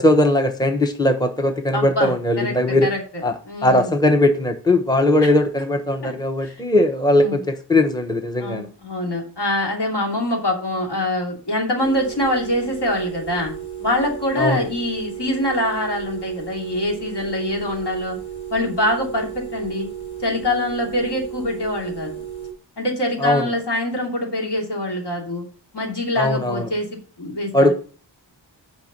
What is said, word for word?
పరిశోధనలాగా సైంటిస్ట్‌లాగా కొత్త కొత్తయి కనిపెడతా అబ్బా! ఉండేవాళ్ళు. ఇందాక కరెక్ట్. మీరు కరెక్ట్. ఆహ్, ఆ హ్మ్. రసం కనిపెట్టినట్టు వాళ్ళు గూడా ఏదో ఒకటి కనిపెడతా ఉంటారు కాబట్టి వాళ్ళకి హ్మ్. కొంచెం ఎక్స్‌పీరియన్స్ ఉంటది ఆ! నిజంగానే. అవును. ఆహ్, అదే మా అమ్మమ్మ పాపం ఆహ్, ఎంతమందొచ్చినా వాళ్ళు చేసేసేవాళ్ళు గదా! వాళ్ళకి కూడా అవును. ఈ సీజనల్ ఆహారాలుంటాయి గదా! ఏ సీజన్‌లో ఏది వండాలో వాళ్ళు బాగా పర్ఫెక్ట్ అండి. చలికాలంలో పెరుగెక్కువ పెట్టేవాళ్ళు గాదు. అంటే అవును. చలికాలంలో సాయంత్రం పూట పెరిగేసేవాళ్ళు గాదు. మజ్జిగలాగా పో అవునవును. చేసి వేసేవాళ్ళు. కడుపు